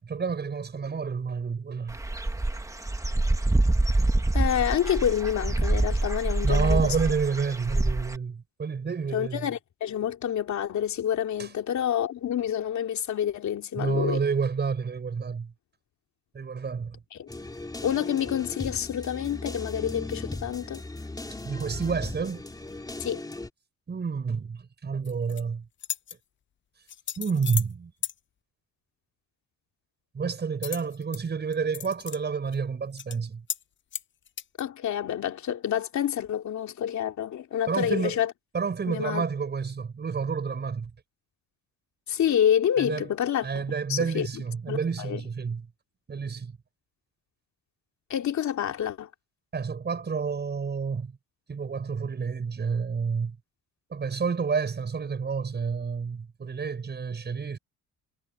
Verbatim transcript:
Il problema è che li conosco a memoria ormai, quindi quello- Eh, anche quelli mi mancano in realtà, non è un genere No, che quelli devi vederli, quelli devi vederli. Quelli devi C'è un vederli. genere che piace molto a mio padre, sicuramente, però non mi sono mai messa a vederli insieme a No, no, lui. devi guardarli, devi guardarli, devi guardarli. Uno che mi consigli assolutamente, che magari ti è piaciuto tanto? Di questi western? Sì, Mm, allora. Mm. Western italiano, ti consiglio di vedere i quattro dell'Ave Maria con Bud Spencer. ok, vabbè, Bud Bud Spencer lo conosco, chiaro. Un Però è un attore che film, piaceva tanto però è un a film mia madre. drammatico questo, lui fa un ruolo drammatico. Sì, dimmi Ed di più, è, puoi parlarmi ed di è questo film, se bellissimo, è me lo bellissimo questo sai. film, bellissimo. E di cosa parla? Eh, sono quattro, tipo quattro fuorilegge, vabbè, solito western, solite cose, fuorilegge, sceriffo.